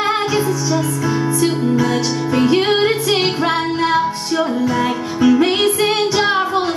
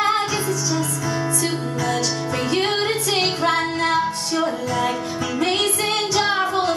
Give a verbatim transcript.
I guess it's just too much for you to take right now. 'Cause you're like amazing.